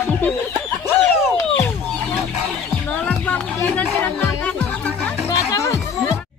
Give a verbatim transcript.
Nolak banget.